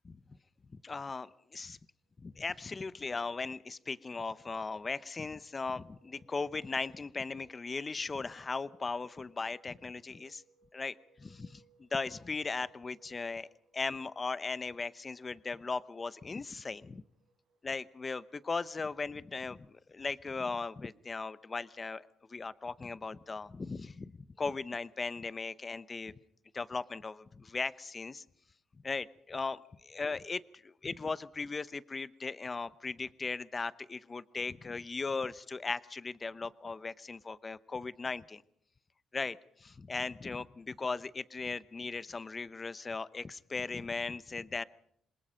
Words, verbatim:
Uh, s- Absolutely. Uh, when speaking of uh, vaccines, uh, the COVID nineteen pandemic really showed how powerful biotechnology is, right? The speed at which uh, mRNA vaccines were developed was insane. Like, we, because uh, when we, uh, like, uh, with, you know, while uh, we are talking about the COVID nineteen pandemic and the development of vaccines, right? Um, uh, it it was previously predi- uh, predicted that it would take uh, years to actually develop a vaccine for uh, COVID nineteen, right? And uh, because it uh, needed some rigorous uh, experiments uh, that